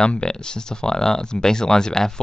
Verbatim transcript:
and bits and stuff like that. Some basic lines of F